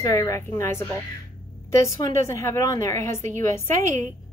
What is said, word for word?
very recognizable. This one doesn't have it on there. It has the U S A